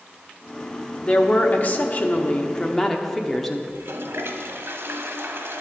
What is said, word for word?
There were exceptionally dramatic figures in the play.